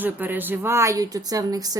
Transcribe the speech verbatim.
переживають, оце в них